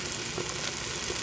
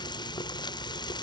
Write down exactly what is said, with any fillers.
(no speech)